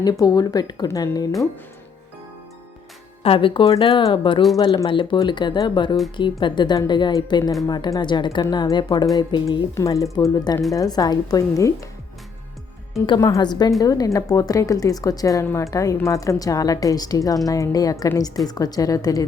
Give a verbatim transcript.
అన్ని పువ్వులు పెట్టుకున్నాను నేను. అవి కూడా బరువు వల్ల మల్లెపూలు కదా, బరువుకి పెద్ద దండగా అయిపోయిందనమాట. నా జడ కన్నా అవే పొడవైపోయి మల్లెపూలు దండ సాగిపోయింది. ఇంకా మా హస్బెండ్ నిన్న పూతరేకులు తీసుకొచ్చారనమాట. ఇవి మాత్రం చాలా టేస్టీగా ఉన్నాయండి. ఎక్కడి నుంచి తీసుకొచ్చారో తెలియదు.